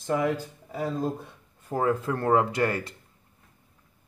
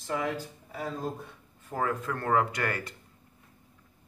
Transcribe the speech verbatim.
side and look for a firmware update.